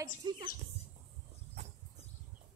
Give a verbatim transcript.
Fica.